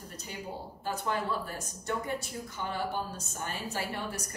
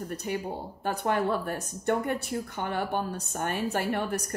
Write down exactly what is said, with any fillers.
to the table. That's why I love this. Don't get too caught up on the signs. I know this could